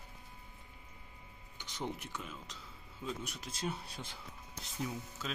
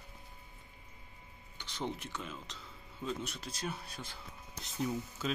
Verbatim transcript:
Солди кают. Видно, что тече. Сейчас сниму крышку.